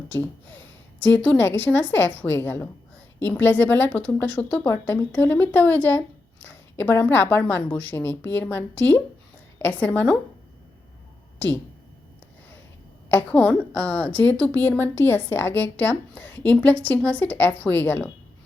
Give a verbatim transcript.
টি, যেহেতু নেগেশন আছে এফ হয়ে গেল। ইমপ্লাইজে বেলার প্রথমটা সত্য, পরেরটা মিথ্যা হলে মিথ্যা হয়ে যায়। এবার আমরা আবার মান বসিয়ে নিই, পি এর মান টি, এস এর মানও টি। এখন যেহেতু পি এর মান টি আছে, আগে একটা ইমপ্লাইজ চিহ্ন আছে, এটা এফ হয়ে গেল।